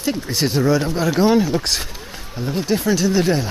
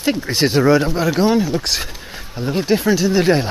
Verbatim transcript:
I think this is the road I've got to go on. It looks a little different in the daylight.